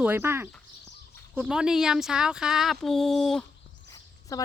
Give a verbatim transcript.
สวยมากกุดมอร์นิ่งยามเช้าค่ะปู